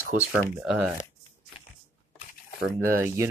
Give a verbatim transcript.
obstacles from uh from the